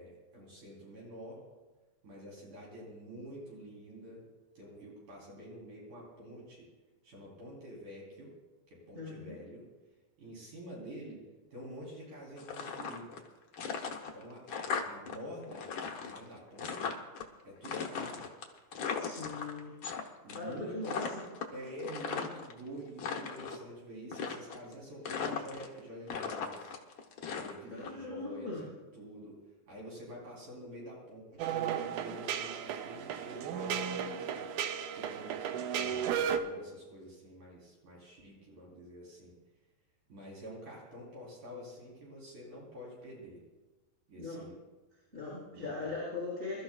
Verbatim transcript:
É um centro menor, mas a cidade é muito linda. Tem um rio que passa bem no meio com a ponte, chama Ponte Vecchio, que é Ponte uhum. Velho, e em cima dele tem um monte de casinhas construídas. Então a, a borda da ponte é tudo muito, é muito duro e interessante ver isso. Essas casas são todas joias, joias, tudo. Aí você vai passando no meio da ponte. Mas é um cartão postal assim que você não pode perder. E assim, não, não, já, já coloquei